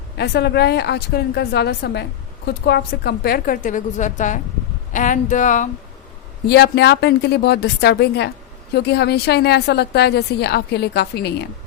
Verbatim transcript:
ऐसा लग रहा है आजकल इनका ज़्यादा समय खुद को आपसे कंपेयर करते हुए गुजरता है, एंड uh, ये अपने आप में इनके लिए बहुत डिस्टर्बिंग है, क्योंकि हमेशा इन्हें ऐसा लगता है जैसे ये आपके लिए काफ़ी नहीं है।